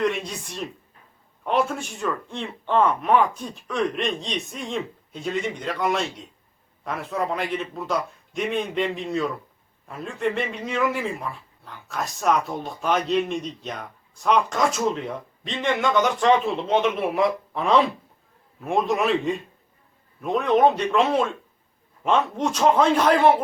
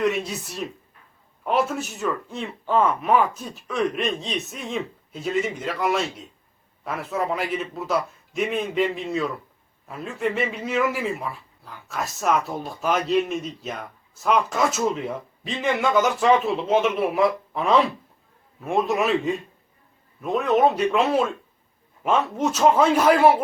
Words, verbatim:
öğrencisiyim. Altını çiziyorum. İmamatik öğrencisiyim. Heceledim bilerek anlayın diye. Yani sonra bana gelip burada demeyin ben bilmiyorum. Yani lütfen ben bilmiyorum demeyin bana. Lan kaç saat olduk daha gelmedik ya. Saat kaç oldu ya? Bilmem ne kadar saat oldu. Bu kadar da olmaz. Anam. Ne oldu lan öyle? Ne oluyor oğlum? Deprem mi oluyor? Lan bu uçak hangi hayvan